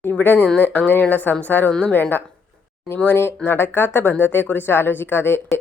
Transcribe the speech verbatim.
ഇവിടെ നിന്ന് അങ്ങനെയുള്ള സംസാരമൊന്നും വേണ്ട. അനിമോനെ, നടക്കാത്ത ബന്ധത്തെക്കുറിച്ച് ആലോചിക്കാതെ